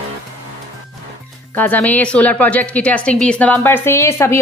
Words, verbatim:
काजा में solar project की testing बीस नवंबर से। सभी